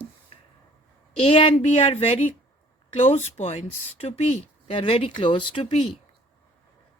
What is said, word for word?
A and B are very close points to P. They are very close to P.